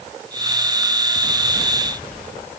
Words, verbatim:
(no speech)